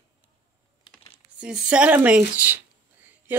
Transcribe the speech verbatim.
Sinceramente,